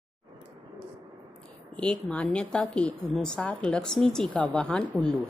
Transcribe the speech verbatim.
एक मान्यता के अनुसार लक्ष्मी जी का वाहन उल्लू है।